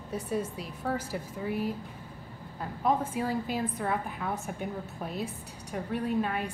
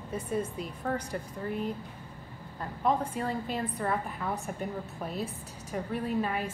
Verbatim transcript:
This is the first of three. Um, all the ceiling fans throughout the house have been replaced to really nice